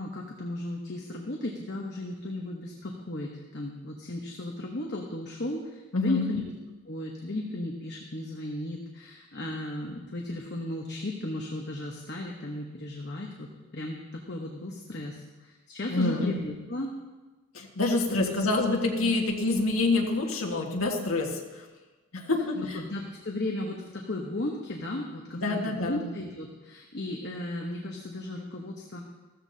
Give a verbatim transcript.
как это можно уйти с работы, и тебя уже никто не будет беспокоить. Там вот семь часов отработал, ты ушел, тебя никто Мгм. не беспокоит, тебе никто не пишет, не звонит, а, твой телефон молчит, ты можешь его даже оставить, там, не переживать. Вот прям такой вот был стресс. Сейчас уже М. привыкла. Даже стресс. Казалось бы, такие, такие изменения к лучшему, а у тебя стресс. Но когда ты все время вот в такой гонке, да, вот какая-то Да-да-да. гонка идет, и, э, мне кажется, даже руководство